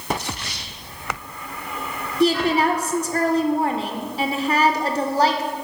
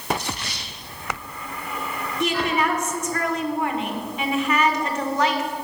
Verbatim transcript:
He had been out since early morning and had a delightful